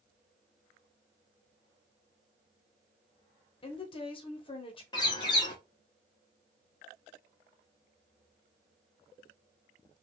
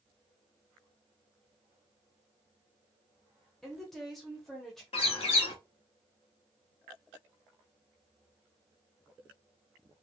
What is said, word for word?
In the days when furniture...